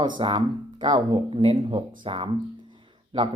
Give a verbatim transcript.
เก้าสาม เก้าหกเน้นหกสามหลัก